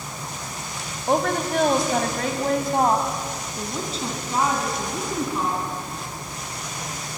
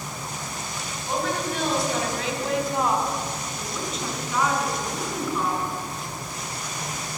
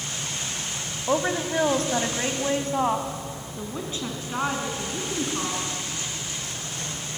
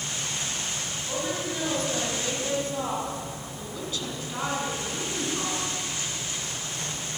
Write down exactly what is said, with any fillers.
Over the hills not a great ways off, the woodchuck died with a whooping cough.